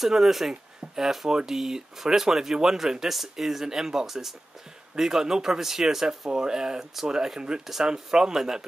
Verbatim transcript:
another thing uh, for the for this one, if you're wondering, this is an M box. It's really got no purpose here except for uh, so that I can route the sound from my MacBook